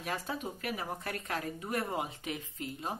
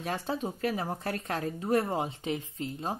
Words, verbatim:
In realtà doppia andiamo a caricare due volte il filo